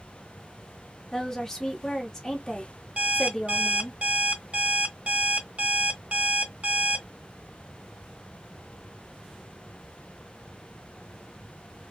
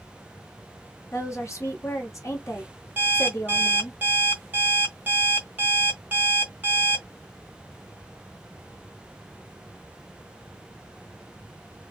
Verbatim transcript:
"Those are sweet words, ain't they?" said the old man.